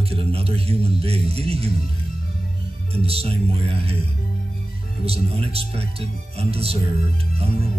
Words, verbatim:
at another human being, any human being, in the same way I had. It was an unexpected, undeserved, unrewarded